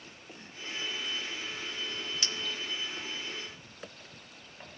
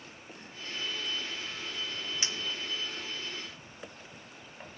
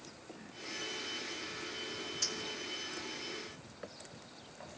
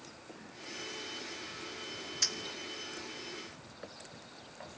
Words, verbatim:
(no speech)